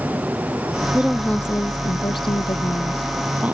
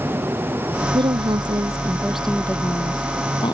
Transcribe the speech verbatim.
Hidden houses and ghostly beginnings.